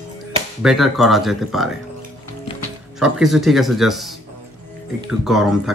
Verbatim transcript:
Better করা যেতে পারে। সবকিছু ঠিক আছে, জাস্ট একটু গরম থাকে।